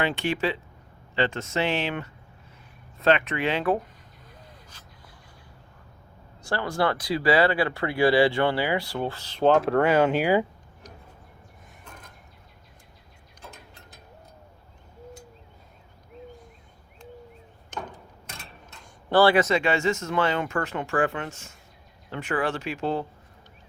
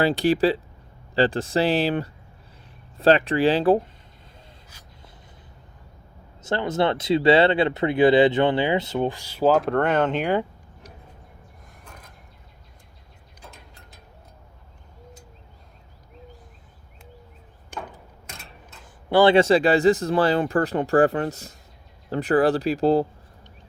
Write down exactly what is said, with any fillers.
and keep it at the same factory angle. So that one's not too bad. I got a pretty good edge on there, so we'll swap it around here. Now, like I said, guys, this is my own personal preference. I'm sure other people